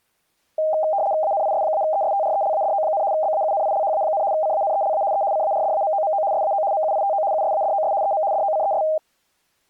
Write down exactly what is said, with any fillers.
(no speech)